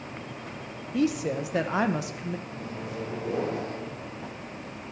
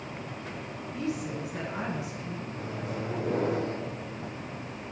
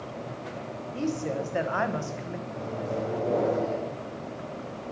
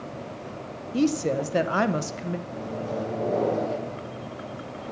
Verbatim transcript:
He says that I must commit